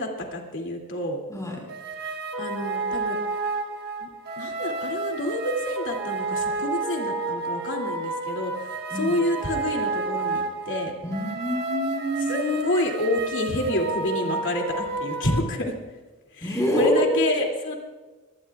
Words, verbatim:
だったかっていうと、はい、あの多分なんだあれは動物園だったのか植物園だったのかわかんないんですけど、そういう類のところに行って、すんごい大きい蛇を首に巻かれたっていう記憶これだけ